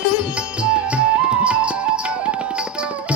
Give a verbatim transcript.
(no speech)